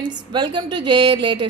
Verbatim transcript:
Friends, welcome to J A Latest